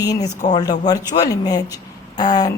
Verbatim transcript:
is called a virtual image, and